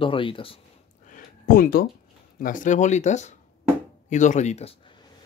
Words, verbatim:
dos rayitas. Punto, las tres bolitas y dos rayitas.